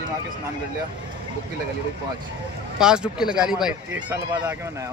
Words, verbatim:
आके स्नान कर लिया, डुबकी लगा ली भाई, पाँच पाँच डुबकी लगा ली भाई, एक साल बाद आके मैं नया